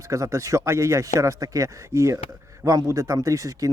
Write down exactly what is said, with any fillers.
сказати, що ай-яй-яй, ще раз таке, і вам буде там трішечки